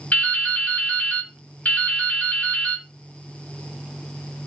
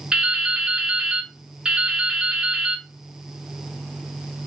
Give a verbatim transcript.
(no speech)